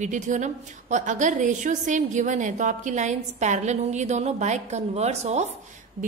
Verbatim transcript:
Probability theorem. और अगर ratio same given है तो आपकी लाइंस पैरेलल होंगी दोनों बाय कन्वर्स ऑफ